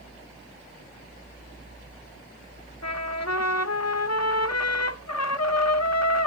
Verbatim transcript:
(no speech)